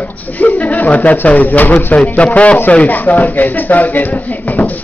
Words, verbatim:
Right, that side, yeah, good side. The fourth side. Start again, start again.